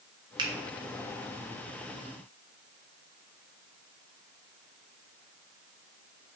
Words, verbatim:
(no speech)